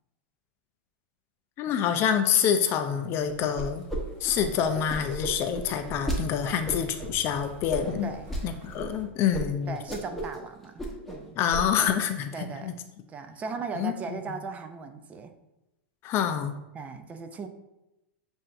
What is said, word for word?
他们好像是从有一个世宗吗？还是谁才把那个汉字取消变那个嗯，对，世宗大王嘛。哦，对对，这样，所以他们有一个节日叫做韩文节。好、嗯，对，就是庆